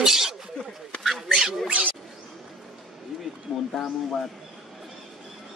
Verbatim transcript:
Bốn ta mua bạc